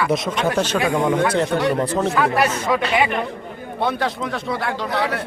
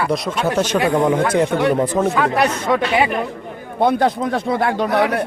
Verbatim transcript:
দর্শক সাতাশশো টাকা বলা হচ্ছে এতগুলো মাছ, অনেকগুলো মাছ। পঞ্চাশ পঞ্চাশ করে